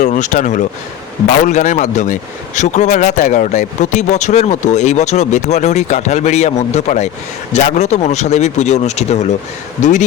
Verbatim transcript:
অনুষ্ঠান হলো বাউল গানের মাধ্যমে শুক্রবার রাত এগারোটায়। প্রতি বছরের মতো এই বছরও বেথুয়াডহরি কাঁঠালবেড়িয়া মধ্যপাড়ায় জাগ্রত মনসা দেবীর পুজো অনুষ্ঠিত হলো। দুই দিন